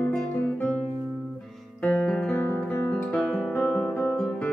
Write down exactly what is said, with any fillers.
(no speech)